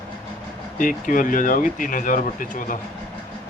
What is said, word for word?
एक की वैल्यू आ जाओगी तीन हज़ार बट्टे चौदह।